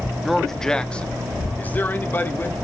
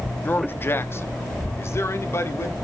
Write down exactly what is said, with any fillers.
George Jackson. Is there anybody with you?